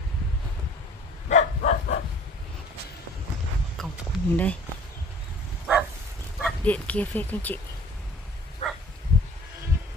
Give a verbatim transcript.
Cổng nhìn đây, điện kia phê các chị.